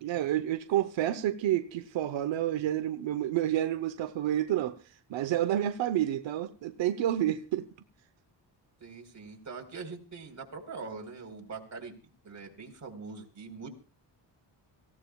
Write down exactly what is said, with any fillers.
É, eu, eu te confesso que, que forró não é o gênero, meu, meu gênero musical favorito, não. Mas é o da minha família, então eu tenho que ouvir. Sim, sim. Então aqui a gente tem na própria orla, né? O Bacariri. Ele é bem famoso aqui, muito